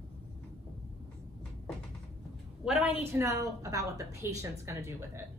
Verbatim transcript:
What do I need to know about what the patient's going to do with it?